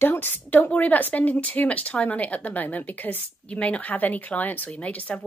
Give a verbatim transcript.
don't, don't worry about spending too much time on it at the moment, because you may not have any clients, or you may just have